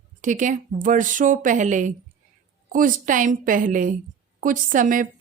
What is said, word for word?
ठीक है, वर्षों पहले, कुछ टाइम पहले, कुछ समय